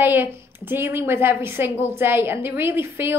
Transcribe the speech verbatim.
they're dealing with every single day, and they really feel